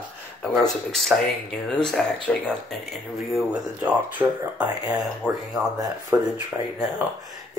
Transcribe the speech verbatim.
I've got some exciting news. I actually got an interview with a doctor. I am working on that footage right now.